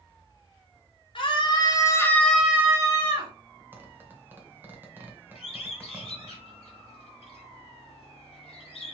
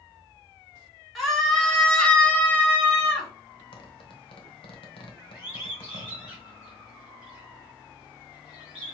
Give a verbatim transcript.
(no speech)